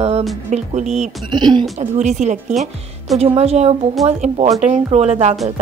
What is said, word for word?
बिल्कुल ही अधूरी सी लगती हैं। तो झूमर जो है वो बहुत इम्पॉर्टेंट रोल अदा करता है